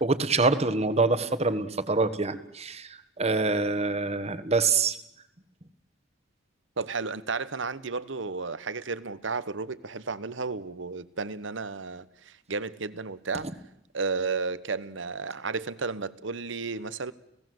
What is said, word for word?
وكنت اتشهرت بالموضوع ده في فترة من الفترات يعني. آه بس طب حلو، انت عارف انا عندي برضو حاجه غير موجعه في الروبيك بحب اعملها وتبني ان انا جامد جدا وبتاع. آه كان آه، عارف انت لما تقول لي مثلا